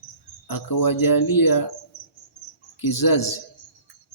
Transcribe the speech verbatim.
akawajalia kizazi